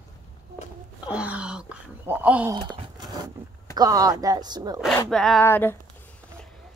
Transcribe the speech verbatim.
Oh, oh God, that smells bad.